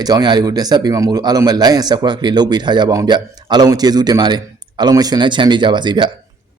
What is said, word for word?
အကြောင်းအရာတွေကိုတင်ဆက်ပေးမှာမို့လို့အားလုံးပဲ like and subscribe လေးလုပ်ပေးထားကြပါအောင်ဗျအားလုံးကျေးဇူးတင်ပါတယ်အားလုံးပဲရှင်လန်းချမ်းမြေ့ကြပါစေဗျ